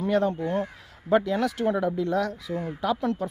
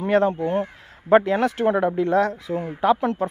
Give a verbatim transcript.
கம்மியாக தான் போகும். பட் என்எஸ் டூ ஹண்ட்ரட் அப்படி இல்லை. ஸோ உங்களுக்கு டாப் அண்ட்